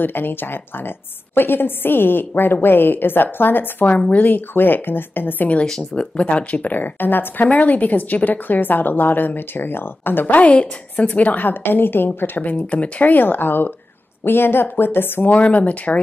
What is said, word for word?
include any giant planets. What you can see right away is that planets form really quick in the, in the simulations without Jupiter. And that's primarily because Jupiter clears out a lot of the material. On the right, since we don't have anything perturbing the material out, we end up with a swarm of material